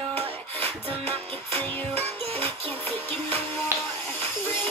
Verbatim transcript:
Don't knock it till you, you can't take it no more.